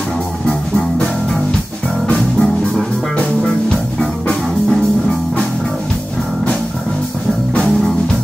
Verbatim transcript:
(no speech)